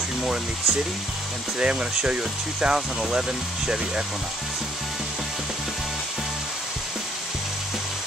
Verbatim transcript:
More in League City, and today I'm going to show you a two thousand eleven Chevy Equinox.